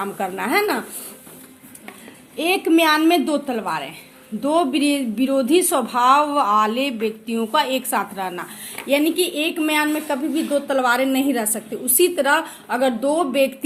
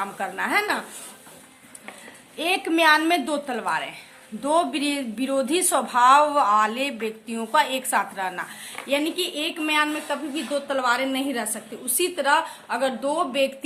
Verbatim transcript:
काम करना है ना। एक म्यान में दो तलवारें, दो विरोधी स्वभाव वाले व्यक्तियों का एक साथ रहना, यानी कि एक म्यान में कभी भी दो तलवारें नहीं रह सकती। उसी तरह अगर दो व्यक्ति